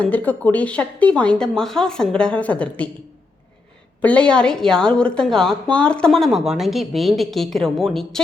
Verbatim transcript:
வந்திருக்கக்கூடிய சக்தி வாய்ந்த மகா சங்கடஹர சதுர்த்தி. பிள்ளையாரை யார் ஒருத்தங்க ஆத்மார்த்தமாக நம்ம வணங்கி வேண்டி கேட்குறோமோ நிச்சயம்